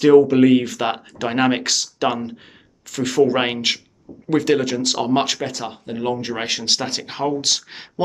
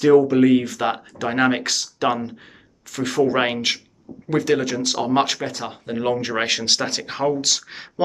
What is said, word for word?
still believe that dynamics done through full range with diligence are much better than long duration static holds.